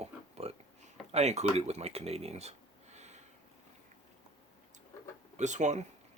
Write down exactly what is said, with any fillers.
but I include it with my Canadians. This one